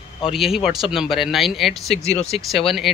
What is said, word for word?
और यही WhatsApp number है nine eight six zero six seven eight